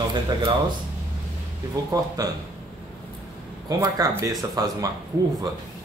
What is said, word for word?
noventa graus e vou cortando. Como a cabeça faz uma curva,